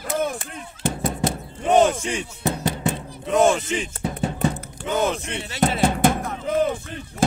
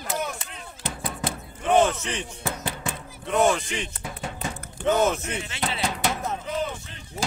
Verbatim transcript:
Grosic! Grosic! Grosic! Grosic!